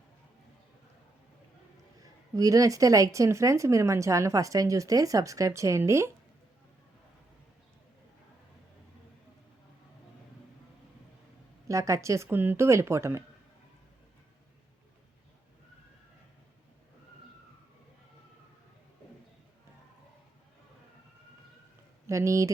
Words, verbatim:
Video నచ్చితే like చేయండి friends. మీరు మన ఛానల్ ఫస్ట్ టైం చూస్తే సబ్స్క్రైబ్ చేయండి. ఇలా కట్ చేసుకుంటూ వెళ్ళిపోవటమే. ఇలా నీట్